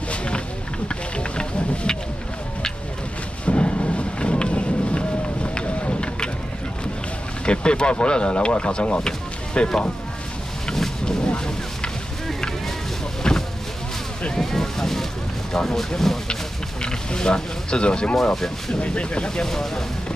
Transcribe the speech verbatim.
给背包佛的人来，我来考场后边，背包。来，来，这种先摸后边。